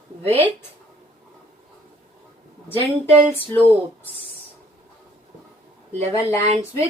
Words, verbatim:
with gentle slopes. Level lands with